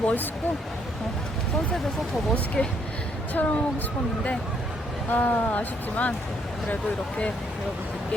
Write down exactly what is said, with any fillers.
멋있고 어, 컨셉에서 더 멋있게 촬영하고 싶었는데 아, 아쉽지만 그래도 이렇게 여러분들께